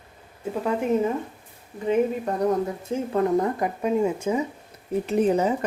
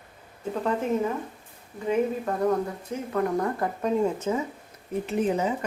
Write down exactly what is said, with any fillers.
இப்போ பார்த்தீங்கன்னா கிரேவி பதம் வந்துடுச்சு. இப்போ நம்ம கட் பண்ணி வச்ச இட்லிகளை